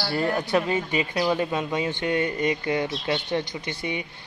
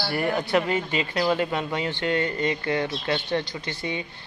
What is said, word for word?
जी अच्छा भाई, देखने वाले बहन भाइयों से एक रिक्वेस्ट है छोटी सी